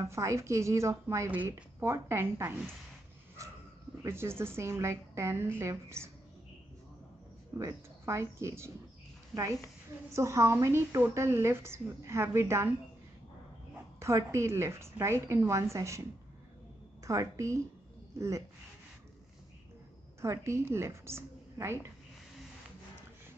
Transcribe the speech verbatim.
five kgs of my weight for ten times, which is the same like ten lifts with five kilograms, right? So how many total lifts have we done? thirty lifts, right, in one session. thirty lifts, thirty lifts, right?